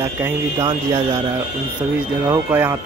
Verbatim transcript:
कहीं भी दान दिया जा रहा है, उन सभी जगहों का यहाँ